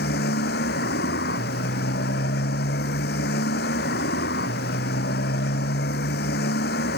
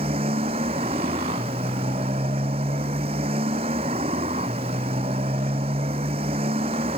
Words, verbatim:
(no speech)